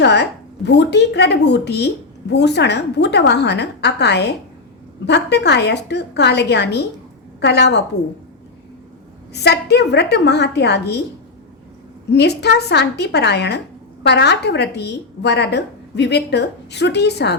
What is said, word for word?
भूति कृद भूति भूषण भूतवाहन अकाय भक्त कायस्थ कालज्ञानी कलावपु सत्य व्रत महात्यागी निष्ठा शांति परायण पराठ व्रती वरद विविक्त श्रुति सागर।